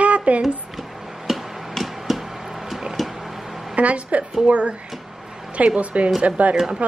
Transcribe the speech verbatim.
happens. And I just put four tablespoons of butter. I'm probably